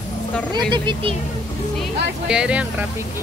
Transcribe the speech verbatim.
Está horrible. Sí. Adrián Rafiki.